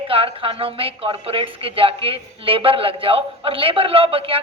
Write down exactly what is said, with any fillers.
कारखानों में कॉर्पोरेट्स के जाके लेबर लग जाओ और लेबर लॉ क्या